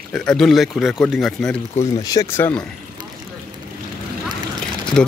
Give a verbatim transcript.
I don't like recording at night because ina shake sana.